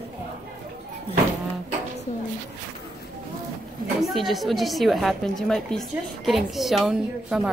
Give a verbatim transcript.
Yeah. So we'll see. Just we'll just see what happens. You might be getting shown from our